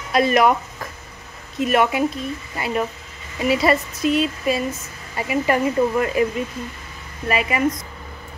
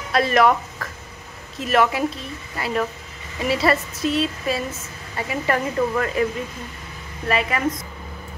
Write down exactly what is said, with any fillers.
a lock key, lock and key kind of, and it has three pins. I can turn it over everything like I'm